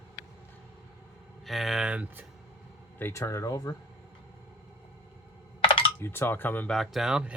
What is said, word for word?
And they turn it over. Utah coming back down.